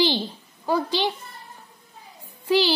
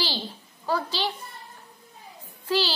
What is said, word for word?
Fee. Okay. Fee.